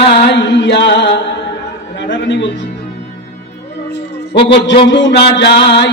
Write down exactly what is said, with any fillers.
যাইয়া রাধারানী বলছি ওগো যমুনা যাই